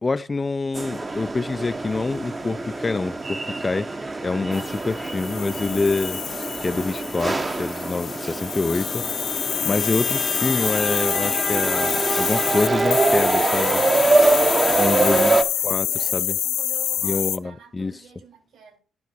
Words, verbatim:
Eu acho que não. Eu pesquisei aqui, não é um um corpo que cai, não. O corpo que cai é um, um super filme, mas ele é. Que é do Hitchcock, que é de no- sessenta e oito. Mas é outro filme, é, eu acho que é alguma coisa de uma queda, sabe? É um dois mil e quatro, sabe? E eu, ah, isso.